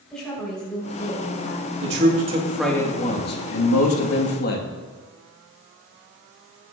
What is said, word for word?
The shrubberies didn't feel like that. The troops took fright at once, and most of them fled.